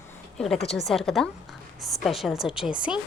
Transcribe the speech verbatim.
ఇక్కడైతే చూసారు కదా స్పెషల్స్ వచ్చేసి